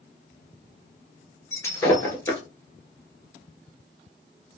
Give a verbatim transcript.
(no speech)